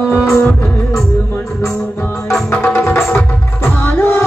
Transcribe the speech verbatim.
മണ്ണുമായി